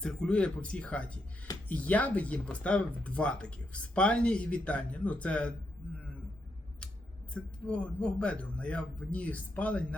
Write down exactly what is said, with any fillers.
циркулює по всій хаті. І я би їм поставив два таких, в спальні і вітальні. Ну, це, це двохбедрумна, я в одній спалень